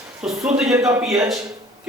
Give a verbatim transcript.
तो शुद्ध जल का पीएच